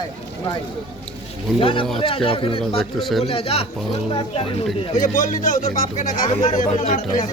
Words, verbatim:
বন্ধুরা আজকে আপনারা দেখতেছেন নেপাল পয়েন্টিং